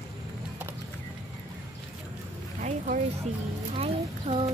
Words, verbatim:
Hi, horsey. Hi, horsey.